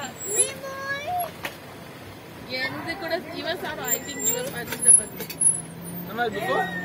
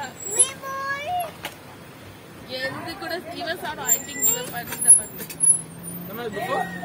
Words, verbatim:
ఎందుకు కూడా ఇవ సార్ ఐ థింక్ ఇవ పదింత పది.